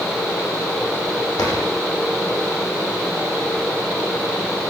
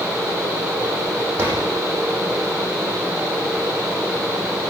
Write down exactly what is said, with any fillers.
(no speech)